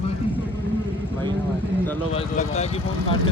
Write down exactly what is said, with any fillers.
भाई चलो भाई, लगता है कि फोन काट